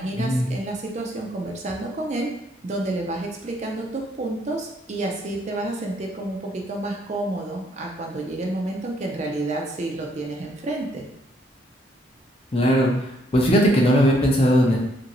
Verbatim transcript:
imaginas en la situación conversando con él, donde le vas explicando tus puntos y así te vas a sentir como un poquito más cómodo a cuando llegue el momento en que en realidad sí lo tienes enfrente. Claro, pues fíjate que no lo había pensado en,